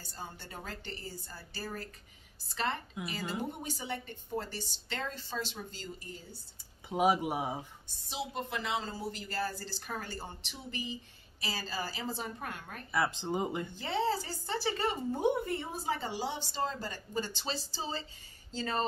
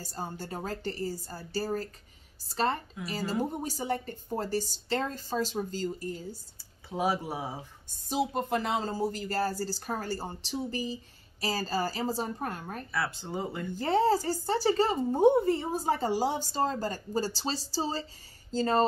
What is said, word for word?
Um, the director is uh, Derek Scott, mm-hmm. and the movie we selected for this very first review is Plug Love. Super phenomenal movie, you guys. It is currently on Tubi and uh, Amazon Prime, right? Absolutely. Yes, it's such a good movie. It was like a love story, but a, with a twist to it. You know,